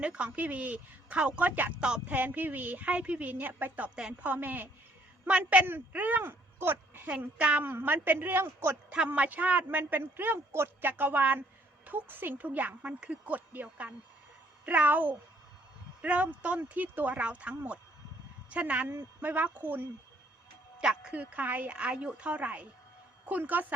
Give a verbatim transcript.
นึกของพี่วีเขาก็จะตอบแทนพี่วีให้พี่วีเนี่ยไปตอบแทนพ่อแม่มันเป็นเรื่องกฎแห่งกรรมมันเป็นเรื่องกฎธรรมชาติมันเป็นเรื่องกฎจักรวาลทุกสิ่งทุกอย่างมันคือกฎเดียวกันเราเริ่มต้นที่ตัวเราทั้งหมดฉะนั้นไม่ว่าคุณจะคือใครอายุเท่าไหร่คุณก็